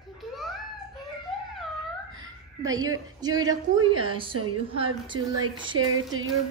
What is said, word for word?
Take it out, take it out. But you're you're the kuya, so you have to like share to your